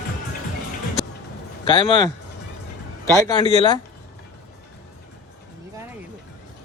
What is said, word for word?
काय मग काय कांड गेला?